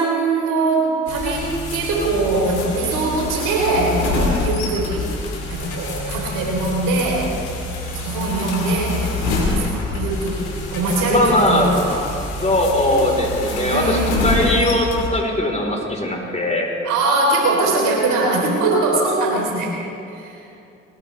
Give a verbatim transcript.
の旅っていうとこう理想の地でゆっくり書かれるもので、本読んでゆっくり待ち上げてまあそうですね。私都会を旅するのはあんま好きじゃなくて、ああ結構私と逆なそうなんですね。